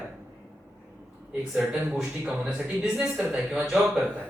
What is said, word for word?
एक सर्टन गोष्टी कमवण्यासाठी बिझनेस करताय किंवा जॉब करताय,